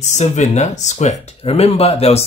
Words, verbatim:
seven uh, squared. Remember there was